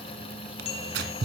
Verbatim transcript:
(no speech)